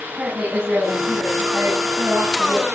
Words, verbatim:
Currently Israeli leaders are more often